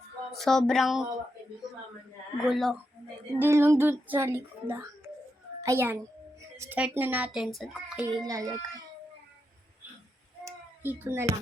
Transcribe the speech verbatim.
sobrang gulo. Hindi lang dun sa likod ah. Ayan. Start na natin. Saan ko kayo ilalagay? Dito na lang.